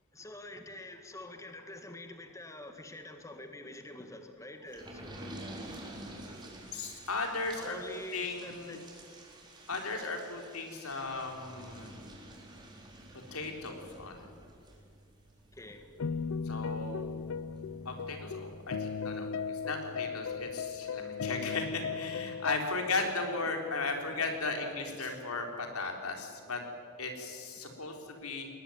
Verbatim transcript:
So it uh, so we can replace the meat with uh, fish items or maybe vegetables also, right? Uh, so Others are only putting others are putting some potatoes on. okay, So uh, potatoes. Oh, I think no, no, it's not potatoes. It's let me check. I forgot the word. I forgot the English term for patatas, but it's supposed to be